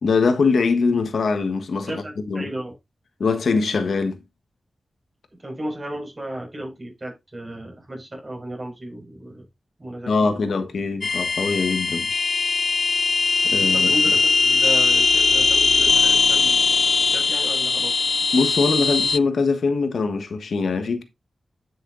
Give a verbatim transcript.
ده ده كل عيد لازم نتفرج على ده المسرحيات بتاعت كلهم. الصعيد اه. الواد سيد الشغال. كان في مسرحية برضه اسمها كده اوكي بتاعت آه، أحمد السقا وهاني رمزي ومنى زكي. اه كده اوكي، اه قوية جدا. طب بالنسبة آه. للأفلام الجديدة، شايف إن الأفلام الجديدة الحالية مثلا جت يعني ولا خلاص؟ بص، هو انا دخلت سينما كذا فيلم كانوا مش وحشين يعني. في